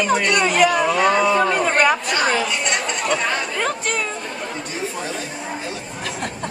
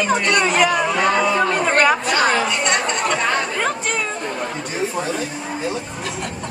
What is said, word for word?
It'll do, yeah. I'm filming the rapture room. It'll do. You do for me?